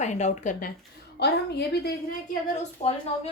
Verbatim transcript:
Find out करना है। और हम ये भी देख रहे हैं कि अगर उस पॉलिनोमियल